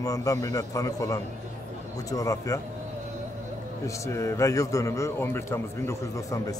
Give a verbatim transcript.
Zamandan birine tanık olan bu coğrafya işte ve yıl dönümü on bir Temmuz bin dokuz yüz doksan beş